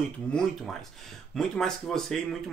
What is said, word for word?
muito, muito mais. Muito mais que você e muito